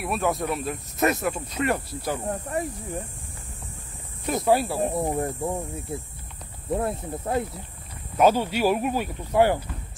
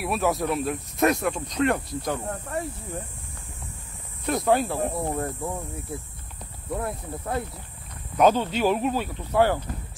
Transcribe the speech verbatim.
뭔지 아세요 여러분들? 스트레스가 좀 풀려 진짜로. 야, 쌓이지 왜? 스트레스 쌓인다고? 어, 어 왜 너 이렇게 너랑 있으니까 쌓이지? 나도 네 얼굴 보니까 좀 쌓여.